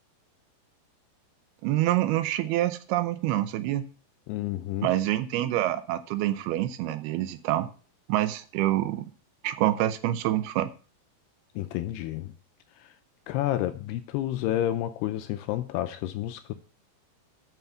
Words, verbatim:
Não, não cheguei a escutar muito não, sabia? Uhum. Mas eu entendo a, a toda a influência, né, deles e tal. Mas eu te confesso que eu não sou muito fã. Entendi. Cara, Beatles é uma coisa assim fantástica. As músicas